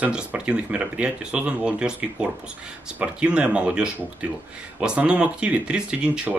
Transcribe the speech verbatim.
Центр спортивных мероприятий создан волонтерский корпус «Спортивная молодежь в Ухтылу». В основном активе тридцать один человек.